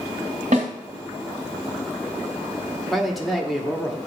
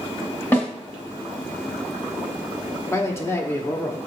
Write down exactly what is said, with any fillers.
Finally tonight we have over